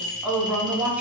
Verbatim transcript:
Oh, Run the Watch